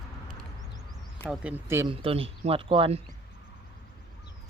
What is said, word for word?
เข้าเต็มเต็มตัวนี้งวดก่อน